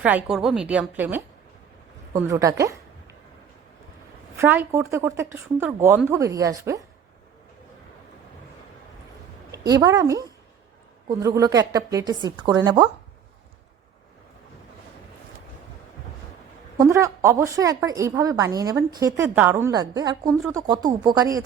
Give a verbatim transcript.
Fry করব medium ফ্লেমে কুমড়োটাকে। Fry করতে করতে একটা সুন্দর গন্ধ বেরিয়ে আসবে। এবার আমি কুমড়োগুলোকে একটা প্লেটে শিফট করে নেব। বন্ধুরা অবশ্যই একবার এইভাবে বানিয়ে নেবেন, খেতে দারুণ লাগবে। আর কুমড়ো তো কত উপকারী,